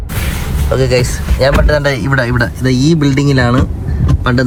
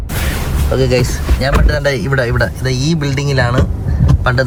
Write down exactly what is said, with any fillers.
okay guys, ഞാൻ പണ്ട് ഇവിടെ ഇവിടെ ഈ ബിൽഡിങ്ങിലാണ് പണ്ട്